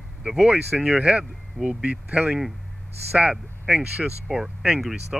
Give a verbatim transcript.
The voice in your head will be telling sad, anxious, or angry stuff.